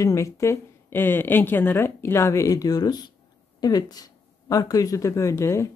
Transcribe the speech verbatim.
ilmekte e, en kenara ilave ediyoruz. Evet, arka yüzü de böyle.